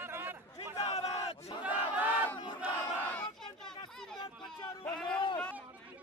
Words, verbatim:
जिंदाबाद जिंदाबाद मुर्दाबाद।